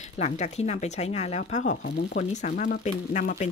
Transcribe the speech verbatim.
หลังจากที่นำไปใช้งานแล้วผ้าห่อของมงคลนี้สามารถมาเป็นนำมาเป็น